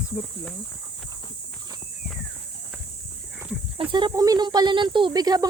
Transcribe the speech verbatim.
Facebook lang. Ang sarap uminom pala ng tubig habang